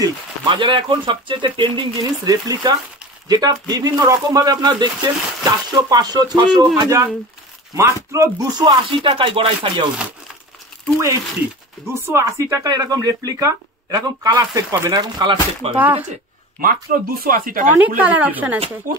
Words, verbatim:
Silk বাজারে এখন সবচেয়ে ট্রেন্ডিং জিনিস রেপ্লিকা, যেটা বিভিন্ন রকম ভাবে আপনারা দেখছেন, চারশো পাঁচশো ছশো হাজার, মাত্র দুশো আশি টাকায় গড়াই শাড়ি হাউসে টু এইটটি দুশো আশি টাকায় এরকম রেপ্লিকা, এরকম কালার সেট পাবেন, এরকম কালার সেট পাবেন, ঠিক আছে, মাত্র দুশো আশি টাকা। অনেক কালার অপশন আছে।